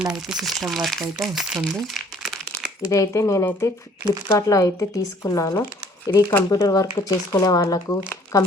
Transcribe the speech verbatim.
అయితే system work అయితే వస్తుంది. ఇదైతే నేనైతే ఫ్లిప్కార్ట్లో అయితే తీసుకున్నాను. ఇది కంప్యూటర్ వర్క్ చేసుకునే వాళ్ళకు